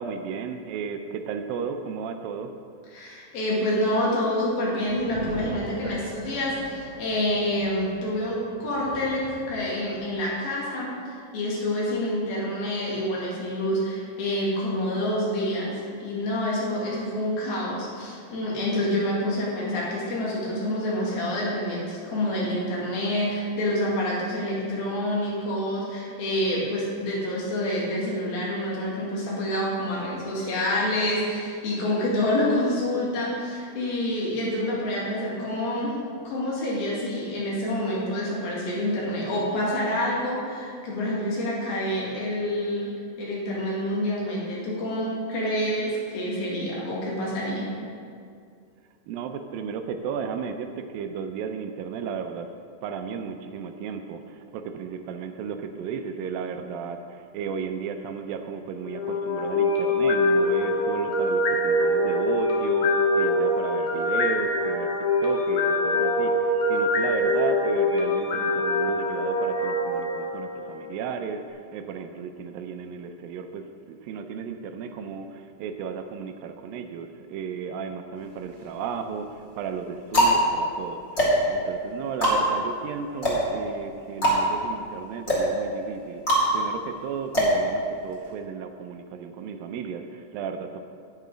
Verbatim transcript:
Muy bien, eh, ¿qué tal todo? ¿Cómo va todo? Eh, pues no, todo súper bien, sino que imagínate que en estos días em, tuve un corte eléctrico en, en la casa y estuve sin internet y bueno, y sin luz eh, como dos días y no, eso, eso fue un caos. Mm, Entonces yo me puse a pensar que es que nosotros somos demasiado dependientes como del internet, de los aparatos electrónicos, eh, pues de todo esto de- del celular, uno todo el tiempo está pegado como a redes sociales y como que todo lo consulta. Y, y entonces me ponía a pensar cómo, cómo sería si en ese momento desapareciera el internet o pasara algo que, por ejemplo, hiciera caer el, el internet mundialmente. ¿Tú cómo crees que sería o qué pasaría? No, pues primero que todo, déjame decirte que dos días sin internet, la verdad, para mí es muchísimo tiempo, porque principalmente es lo que tú dices, eh, la verdad, eh, hoy en día estamos ya como pues muy acostumbrados al internet, no es solo para lo que tengamos de ocio, eh, ya sea para ver videos, que ver TikTok, eh, cosas así, sino que la verdad, eh, realmente el internet nos ha ayudado para que nos comuniquemos con nuestros familiares, eh, por ejemplo, si tienes a alguien en el exterior, pues si no tienes internet, ¿cómo eh, te vas a comunicar con ellos? Eh, además también para el trabajo, para los estudios, para todo. Entonces, no, la verdad yo pienso eh, que el mundo sin internet sería muy difícil. Primero que todo, pensaría más que todo pues en la comunicación con mis familias. La verdad